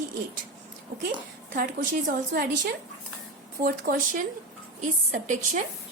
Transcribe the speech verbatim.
eight. Okay, third question is also addition. Fourth question is subtraction.